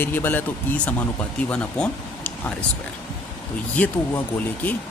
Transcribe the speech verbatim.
Variable है तो ई समानुपाती वन अपॉन आर स्क्वायर। तो ये तो हुआ गोले की